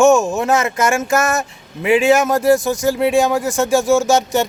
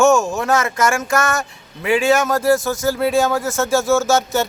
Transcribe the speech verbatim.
हो होणार, कारण का मीडियामध्ये सोशल मीडियामध्ये सध्या जोरदार चर्चा